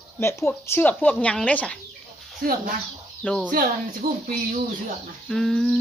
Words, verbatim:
แบบพวกเชือกพวกยังได้ใช่เชือกนะเชือกจะกุ้งปีอยู่เชือกนะ